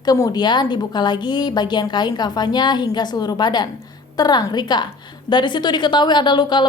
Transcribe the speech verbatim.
Kemudian dibuka lagi bagian kain kafannya hingga seluruh badan. Terang Rika. Dari situ diketahui ada luka